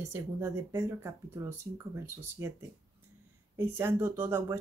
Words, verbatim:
Segunda de Pedro capítulo cinco verso siete. Echando toda vuestra